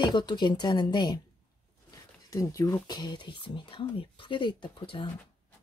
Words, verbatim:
이것도 괜찮은데 어쨌든 요렇게 돼 있습니다. 예쁘게 돼 있다 포장.